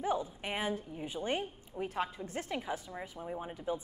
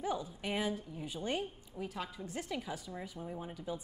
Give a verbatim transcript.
build. And usually we talk to existing customers when we wanted to build